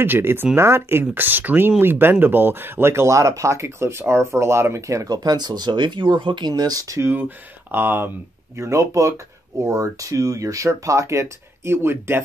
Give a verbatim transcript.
rigid. It's not extremely bendable like a lot of pocket clips are for a lot of mechanical pencils. So if you were hooking this to um, your notebook or to your shirt pocket, it would definitely